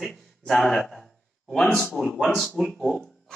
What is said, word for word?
से जाना जाता है। वन स्कूल, वन स्कूल को